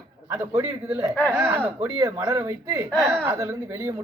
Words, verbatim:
அந்த கொடி இருக்குதுல்ல அந்த கொடியை மலர வைத்து அதுல இருந்து வெளியே